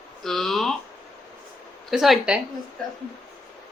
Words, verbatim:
कसं वाटतंय?